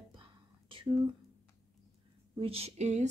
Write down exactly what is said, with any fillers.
two, which is